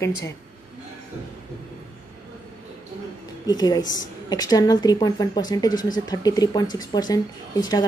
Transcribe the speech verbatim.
Seconds है। देखिए guys, external three point one percent है जिसमें से thirty three point six percent Instagram